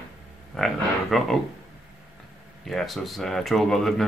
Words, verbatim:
Uh, there we go. Oh, yeah. So it's uh, trouble about living in